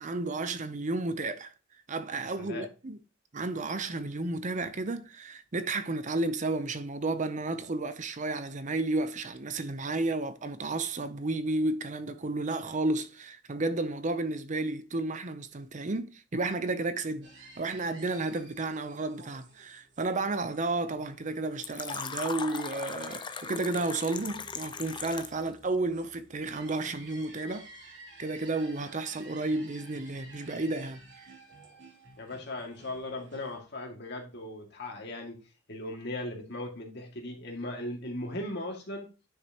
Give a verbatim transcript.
عنده عشرة مليون متابع. ابقى يا اول سلام. واحد عنده عشرة مليون متابع كده. نضحك ونتعلم سوا، مش الموضوع بقى ان انا ادخل واقفش شويه على زمايلي، واقفش على الناس اللي معايا، وابقى متعصب وي وي والكلام ده كله، لا خالص. فبجد الموضوع بالنسبه لي طول ما احنا مستمتعين يبقى احنا كده كده كسبنا، او احنا ادينا الهدف بتاعنا او الغرض بتاعنا. فانا بعمل على ده، اه طبعا كده كده بشتغل على ده و- وكده كده هوصل له، وهكون فعلا فعلا اول نوع في التاريخ عنده عشرة مليون متابع كده كده، وهتحصل قريب باذن الله، مش بعيده يعني. يا باشا ان شاء الله ربنا يوفقك بجد وتحقق يعني الامنيه اللي بتموت من الضحك دي. الم- المهم اصلا